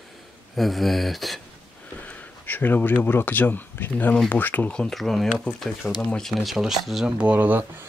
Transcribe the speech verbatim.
Evet. Şöyle buraya bırakacağım. Şimdi hemen boş dolu kontrolünü yapıp tekrardan makineye çalıştıracağım. Bu arada